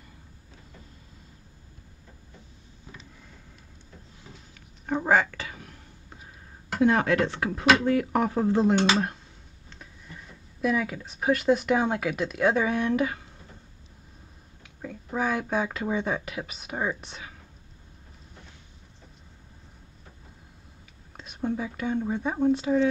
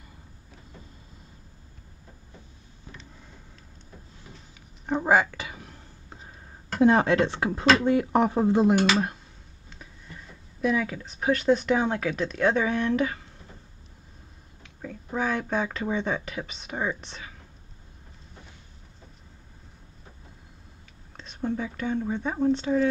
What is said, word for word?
Alright, so now it is completely off of the loom. Then I can just push this down like I did the other end. Bring it right back to where that tip starts. This one back down to where that one started.